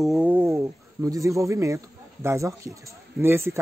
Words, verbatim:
no, no desenvolvimento das orquídeas. Nesse